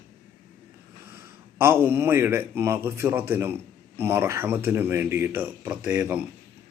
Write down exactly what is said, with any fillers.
ആ ഉമ്മയുടെ മഗ്ഫിറത്തിനും മർഹമത്തിനും വേണ്ടിയിട്ട് പ്രത്യേകം